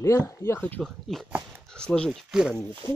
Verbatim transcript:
Я хочу их сложить в пирамидку.